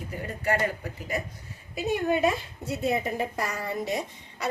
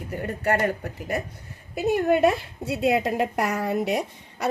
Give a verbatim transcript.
ഇത് എടുക്കാൻ എളുപ്പത്തിൽ. പിന്നെ ഇവിടെ ജിതേട്ടൻ്റെ പാൻറ്